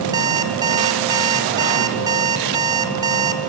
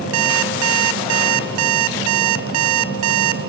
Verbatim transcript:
(no speech)